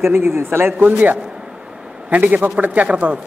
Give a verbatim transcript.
करने की सलाहियत कौन दिया? हैंडीकैप पकड़ क्या करता हो?